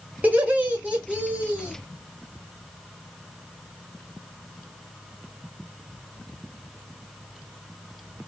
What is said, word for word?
(no speech)